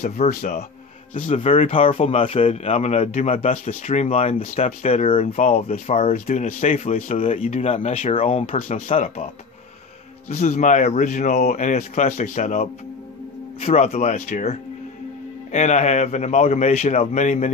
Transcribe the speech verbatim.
versa. This is a very powerful method, and I'm going to do my best to streamline the steps that are involved as far as doing it safely so that you do not mess your own personal setup up. This is my original N E S Classic setup throughout the last year, and I have an amalgamation of many, many